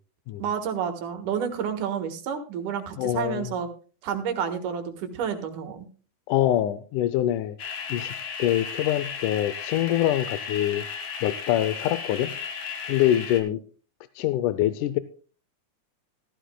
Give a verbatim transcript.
음. 맞아, 맞아. 너는 그런 경험 있어? 누구랑 같이 어, 살면서 담배가 아니더라도 불편했던 경험. 어, 예전에 이십 대 초반 때 친구랑 같이 몇 달 살았거든? 근데 이제 그 친구가 내 집에